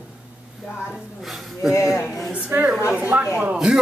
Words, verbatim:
God is moving. Yeah. And the spirit realm.